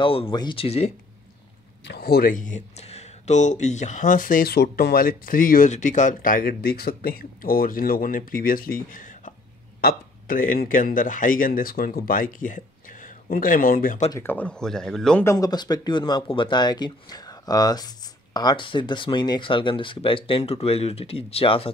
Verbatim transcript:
और वही चीज़ें हो रही है। तो यहाँ से शॉर्ट टर्म वाले थ्री यूएसडी का टारगेट देख सकते हैं, और जिन लोगों ने प्रीवियसली अप ट्रेंड के अंदर हाई के अंदर इसको इनको बाय किया है उनका अमाउंट भी यहाँ पर रिकवर हो जाएगा। लॉन्ग टर्म का पर्सपेक्टिव तो मैं आपको बताया कि आठ से दस महीने एक साल के अंदर इसकी price ten to twelve USD जा सकती